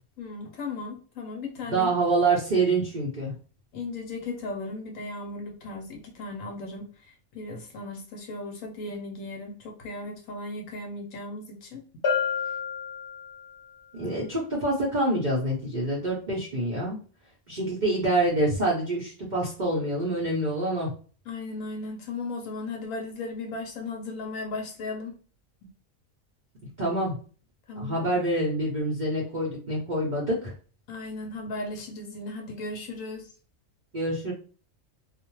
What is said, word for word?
Hmm, tamam tamam, bir tane Daha havalar serin çünkü. ince ceket alırım. Bir de yağmurluk tarzı iki tane alırım. Biri ıslanırsa şey olursa diğerini giyerim. Çok kıyafet falan yıkayamayacağımız için. E, Çok da fazla kalmayacağız neticede. Dört beş gün ya. Bir şekilde idare ederiz. Sadece üşütüp hasta olmayalım. Önemli olan o. Aynen aynen. Tamam o zaman hadi valizleri bir baştan hazırlamaya başlayalım. Tamam. Tamam Haber hadi. verelim birbirimize ne koyduk ne koymadık. Aynen haberleşiriz yine. Hadi görüşürüz. Görüşürüz.